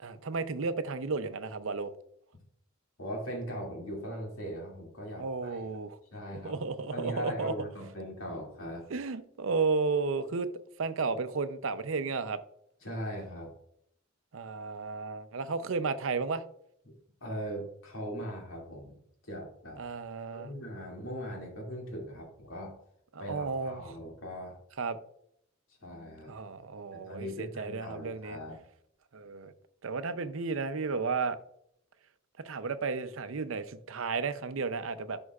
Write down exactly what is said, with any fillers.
อ่าทำไมถึงเลือกไปทางยุโรปอย่างนั้นนะครับวาโล เพราะว่าแฟนเก่าผมอยู่ฝรั่งเศสครับผมก็อยากโอ้ ไปครับใช่ครับตอนนี้อะไรกังวลกับแฟนเก่าครับโอ้คือแฟนเก่าเป็นคนต่างประเทศเงี้ยเหรอครับใช่ครับอ่าแล้วเขาเคยมาไทยบ้างปะเออเขามาครับผมจะแบบอ่เพิ่างมาเมื่อวานเนี่ยก็เพิ่งถึงครับผมก็ไปอ๋อรับเขาแล้วก็ครับใช่ครับอ๋อโอ้แต่ตอนนี้เป็นแฟเสียใจด้วยคนเก่าครับเรื่องนี้อยู่ครับเออแต่ว่าถ้าเป็นพี่นะพี่แบบว่าถ้าถามว่าได้ไปสถานที่อยู่ไหนสุดท้ายได้ครั้งเดียวนะอาจจะแบบ